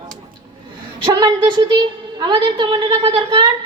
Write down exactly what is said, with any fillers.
সম্মানিত সুধী, আমাদেরকে মনে রাখা দরকার